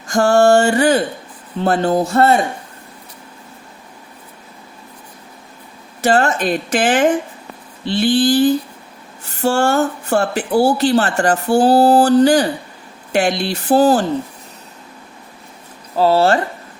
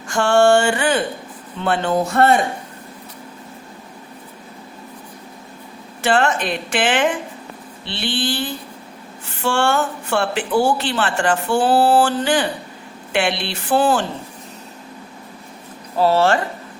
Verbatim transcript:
हर मनोहर, ट ए टे, ली फ फ पे ओ की मात्रा फोन, टेलीफोन। और